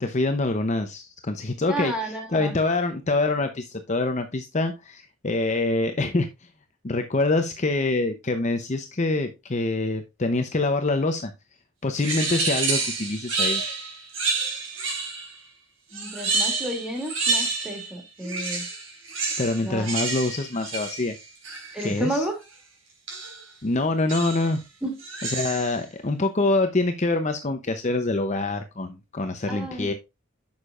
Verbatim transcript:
te fui dando algunos consejitos. Ok, No, no, está bien, te no. voy a dar, un- te voy a dar una pista, te voy a dar una pista. Eh, ¿recuerdas que, que me decías que, que tenías que lavar la loza? Posiblemente sea algo que utilices ahí. Mientras más lo llenas, más pesa. Eh, Pero mientras la... más lo usas, más se vacía. ¿El ¿Qué es? estómago? No, no, no, no. O sea, un poco tiene que ver más con quehaceres del hogar, con, con hacer Ah, limpieza.